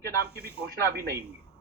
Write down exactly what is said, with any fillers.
के नाम की भी घोषणा अभी नहीं हुई।